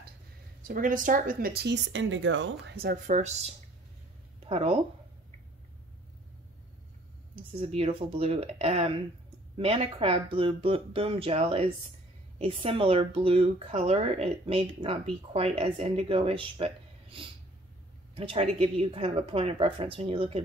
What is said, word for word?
So we're going to start with Matisse Indigo as our first puddle. This is a beautiful blue. Um, Mana Crab Blue Boom Gel is a similar blue color. It may not be quite as indigo-ish, but I try to give you kind of a point of reference when you look at